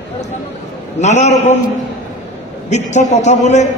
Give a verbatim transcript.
নানা রকম মিথ্যা কথা বলে